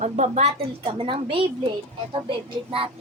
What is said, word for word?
Magbabattle kami ng Beyblade. Ito, Beyblade natin.